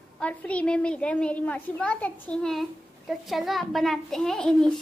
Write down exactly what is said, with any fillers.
और फ्री में मिल गए। मेरी मौसी बहुत अच्छी हैं। तो चलो आप बनाते हैं इन्हीं